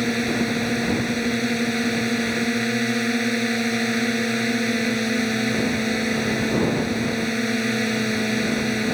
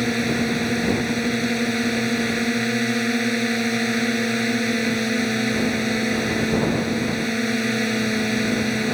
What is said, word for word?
(no speech)